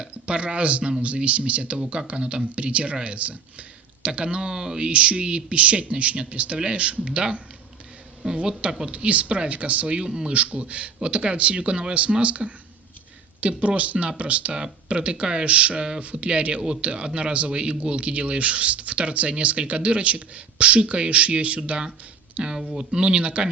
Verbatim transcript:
по-разному, в зависимости от того, как оно там перетирается, так оно еще и пищать начнет, представляешь? Да. Вот так вот. Исправь-ка свою мышку. Вот такая вот силиконовая смазка. Ты просто-напросто протыкаешь в футляре от одноразовой иголки, делаешь в торце несколько дырочек, пшикаешь ее сюда, вот, но не на камеру.